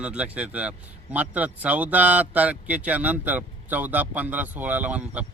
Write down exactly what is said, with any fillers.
लक्षात येतं. मात्र चौदा तारखेच्या नंतर चौदा पंधरा सोळाला म्हणतात